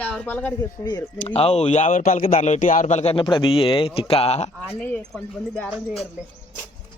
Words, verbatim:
యాభై రూపాయలు కాడికి ఎక్కువ వేరు అవు యాభై రూపాయలకి దానిలో పెట్టి యాభై రూపాయలకి అన్నప్పుడు అది తిక్క కొంతమంది బేరం చేయరులే